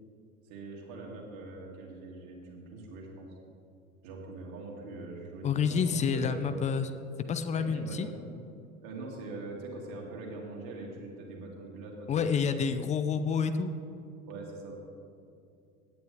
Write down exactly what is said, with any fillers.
C'est, je crois, la map euh, à laquelle j'ai j'ai dû le plus jouer, je pense. J'en pouvais vraiment plus euh, jouer Origin, littéralement c'est la map, euh, c'est pas sur la Lune, si? Euh, non, c'est, euh, tu sais, quand c'est un peu la guerre mondiale et tu as des bâtons de glace, bâtons de Ouais, et il y a feu. des gros robots et tout. Ouais, c'est ça.